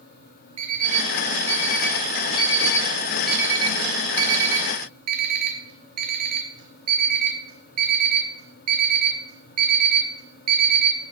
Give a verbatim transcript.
(no speech)